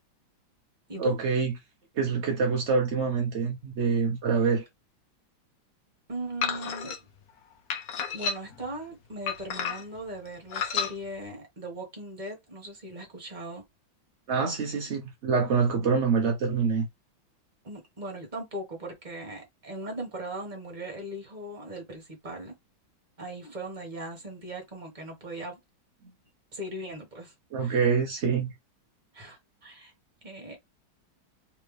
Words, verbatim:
¿Y tú? Ok, ¿qué es lo que te ha gustado últimamente de, para ver? Mm, bueno, estaba medio terminando de ver la serie The Walking Dead. No sé si la has escuchado. Ah, sí, sí, sí, la conozco, pero no me la terminé. Mm, Bueno, yo tampoco, porque en una temporada donde murió el hijo del principal, ahí fue donde ya sentía como que no podía seguir viviendo, pues. Ok, sí. Eh,